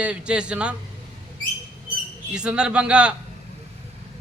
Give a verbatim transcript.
విచ్చేస్తున్నాం. ఈ సందర్భంగా